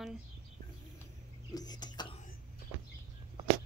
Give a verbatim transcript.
Decline.